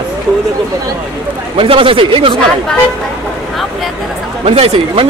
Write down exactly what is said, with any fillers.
Manisa Mas Esi, एक बार रुकना भाई। आप लेते रहो। Manisa Esi,